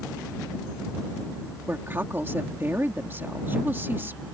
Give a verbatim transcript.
Where cockles have buried themselves, you will see